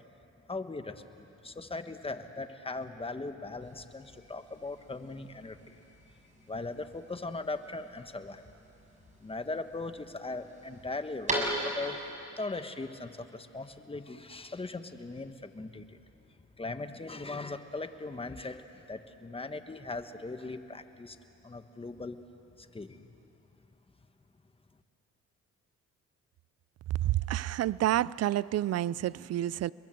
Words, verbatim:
How we respond. Societies that, that have value balance tends to talk about harmony and repeat, while others focus on adoption and survival. Neither approach is uh, entirely wrong, but uh, without a shared sense of responsibility, solutions remain fragmented. Climate change demands a collective mindset that humanity has rarely practiced on a global scale. And that collective mindset feels